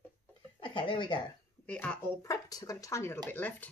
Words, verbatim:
Okay, there we go. They are all prepped. I've got a tiny little bit left.